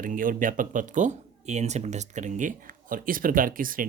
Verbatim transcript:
करेंगे और व्यापक पद को ए एन से प्रदर्शित करेंगे और इस प्रकार की श्रेणी